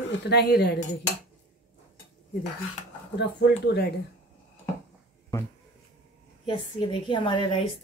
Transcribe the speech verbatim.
इतना ही रेड है, देखिए ये देखिए पूरा फुल टू रेड है। यस, ये देखिए हमारे राइस